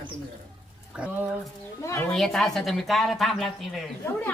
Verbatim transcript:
येत असत मी काय थांबला